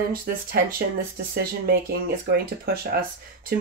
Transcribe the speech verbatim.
This tension, this decision making is going to push us to